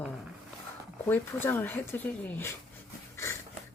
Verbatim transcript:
고이 포장을 해드리리